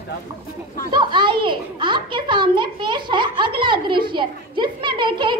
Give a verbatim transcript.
तो आइए आपके सामने पेश है अगला दृश्य, जिसमें देखें